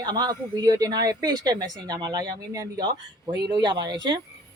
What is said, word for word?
အမအခုဗီဒီယိုတင်ထားတဲ့ page က Messenger မှာလာရောက်မေးမြန်းပြီးတော့ဝယ်ယူလို့ရပါတယ်ရှင်